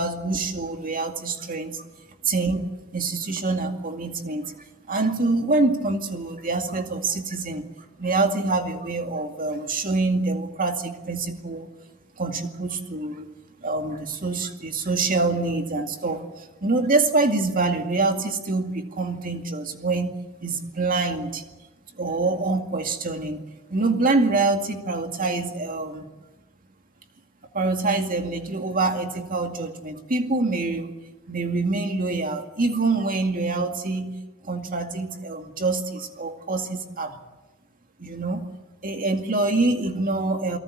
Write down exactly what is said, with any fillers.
who show loyalty, strength, team, institution, and commitment. And to when it comes to the aspect of citizen, loyalty have a way of um, showing democratic principle contributes to um, the, social, the social needs and stuff. You know, despite this value, loyalty still become dangerous when it's blind or unquestioning. You know, blind loyalty prioritize um, prioritize um, negligence over ethical judgment. People may may remain loyal even when loyalty contradicts um, justice or causes harm. You know, a employee ignore um,